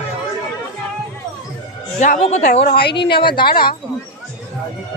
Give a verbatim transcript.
যাবো কোথায়? ওর হয়নি না, আবার দাঁড়া।